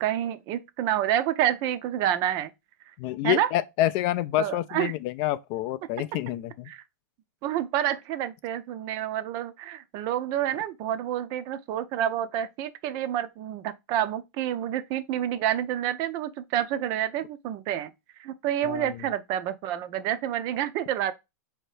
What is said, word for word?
कहीं इश्क ना हो जाए, कुछ ऐसे ही कुछ गाना है है ये ना? ऐ- ऐसे गाने बस तो बस में ही मिलेंगे आपको, और कहीं नहीं मिलेंगे। पर अच्छे लगते हैं सुनने में, मतलब लोग जो है ना बहुत बोलते हैं, इतना शोर शराबा होता है सीट के लिए, मर धक्का मुक्की, मुझे सीट नहीं मिली, गाने चल जाते हैं तो वो चुपचाप से खड़े हो जाते हैं फिर सुनते हैं। तो ये मुझे अच्छा हाँ, लगता है बस वालों का, जैसे मर्जी गाने चला।